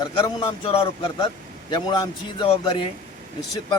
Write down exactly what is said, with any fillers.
सरकार म्हणून आमच्यावर आरोप करतात, त्यामुळे आमची जबाबदारी आहे निश्चितपणे